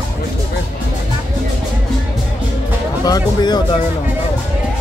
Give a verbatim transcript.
Apaga con video, está bien levantado.